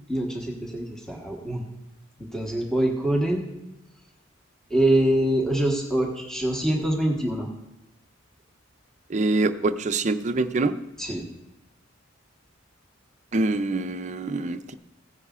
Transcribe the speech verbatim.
y ocho siete seis está a uno. Entonces voy con el eh, ochocientos veintiuno. Eh, ¿ochocientos veintiuno? Sí. Mm,